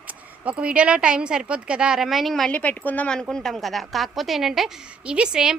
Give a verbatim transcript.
ఒక వీడియోలో టైం సరిపోదు కదా, రిమైనింగ్ మళ్ళీ పెట్టుకుందాం అనుకుంటాం కదా. కాకపోతే ఏంటంటే ఇవి సేమ్